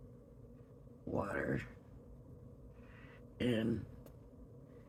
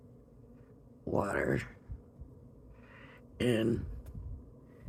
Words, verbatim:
water in